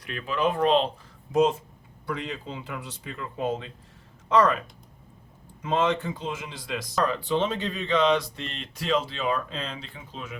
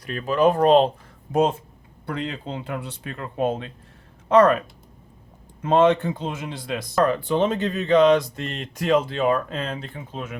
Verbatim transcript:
three, but overall, both pretty equal in terms of speaker quality. Alright, my conclusion is this. Alright, so let me give you guys the T L D R and the conclusion.